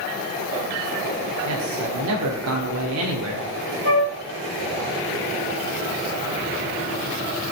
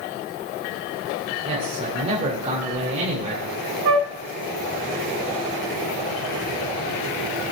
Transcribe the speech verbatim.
Yes, I never have gone away anywhere.